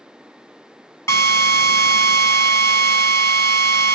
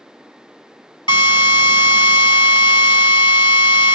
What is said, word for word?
(no speech)